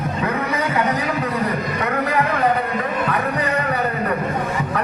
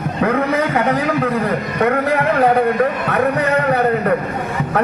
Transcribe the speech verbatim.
பொறுமை கடலிலும் பெரியது. பொறுமையாக விளையாட வேண்டும், அருமையாக விளையாட வேண்டும்.